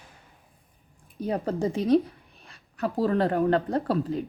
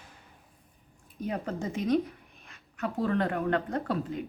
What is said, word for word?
या पद्धतीने हा पूर्ण राऊंड आपला कंप्लीट.